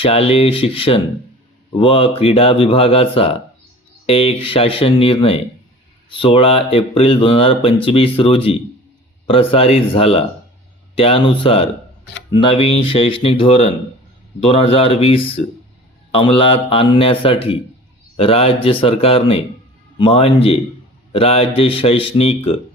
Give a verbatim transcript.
शालेय शिक्षण व क्रीडा विभागाचा एक शासन निर्णय सोळा एप्रिल दोन हजार पंचवीस रोजी प्रसारित झाला. त्यानुसार नवीन शैक्षणिक धोरण दोन हजार वीस अंमलात आणण्यासाठी राज्य सरकारने म्हणजे राज्य शैक्षणिक